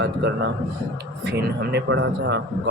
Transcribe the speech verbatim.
बात करना। फिर हमने पढ़ा था